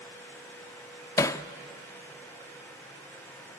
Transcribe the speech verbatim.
(no speech)